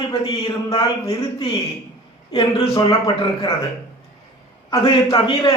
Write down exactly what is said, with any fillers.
அதிபதி இருந்தால் விருத்தி என்று சொல்லப்பட்டிருக்கிறது. அது தவிர